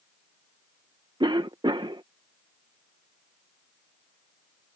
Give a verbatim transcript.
(no speech)